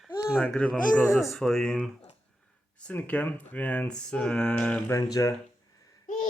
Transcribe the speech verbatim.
nagrywam go ze swoim synkiem, więc e, będzie